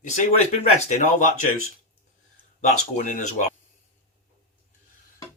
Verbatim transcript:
You see where it's been resting, all that juice? That's going in as well.